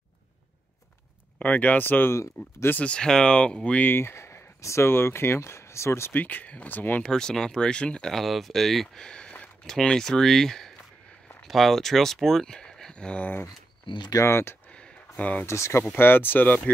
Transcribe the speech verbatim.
All right, guys, so this is how we solo camp, so to speak. It's a one-person operation out of a twenty-three Pilot Trail Sport. Uh, we've got uh, just a couple pads set up here.